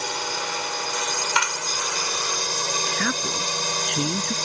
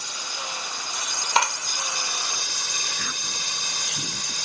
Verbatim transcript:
Happy change of